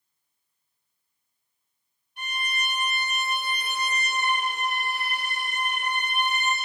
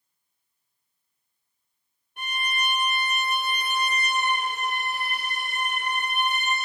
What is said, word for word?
(no speech)